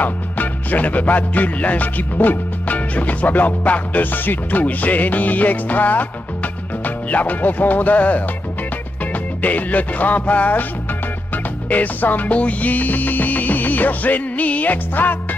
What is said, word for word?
Je ne veux pas du linge qui boue, je veux qu'il soit blanc par-dessus tout. Génie extra, lavons profondeur, dès le trempage, et sans bouillir. Génie extra.